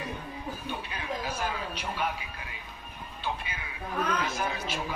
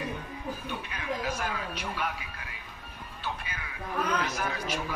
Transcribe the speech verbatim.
तो फिर नजर झुका के करे, तो फिर नजर झुका